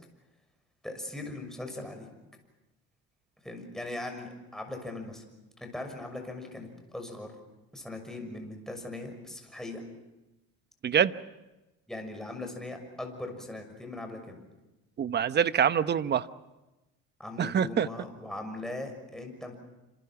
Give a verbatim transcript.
تأثير المسلسل عليك. فاهم يعني يعني عبلة كامل مثلا، انت عارف ان عبلة كامل كانت اصغر بسنتين من بنتها ثانية بس في الحقيقة. بجد. يعني اللي عاملة ثانية اكبر بسنتين من عبلة كامل، ومع ذلك عامله دور امها. عاملة دور امها وعاملاه انت